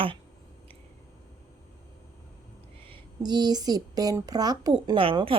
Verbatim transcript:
อ่ะยี่สิบเป็นพระปุหนังค่ะ